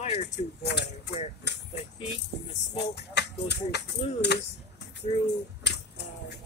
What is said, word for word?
fire tube boiler, where the heat and the smoke go through flues through uh,